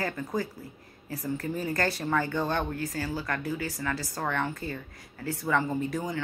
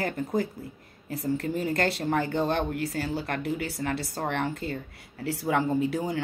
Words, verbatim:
happen quickly. And some communication might go out where you're saying, look, I do this and I just, sorry, I don't care. Now, this is what I'm going to be doing. And